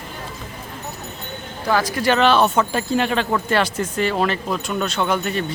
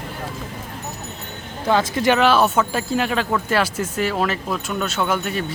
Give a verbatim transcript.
তো আজকে যারা অফারটা কেনাকাটা করতে আসতেছে অনেক প্রচণ্ড সকাল থেকে